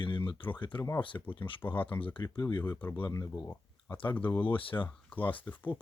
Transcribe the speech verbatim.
Він трохи тримався, потім шпагатом закріпив його і проблем не було. А так довелося класти в попу.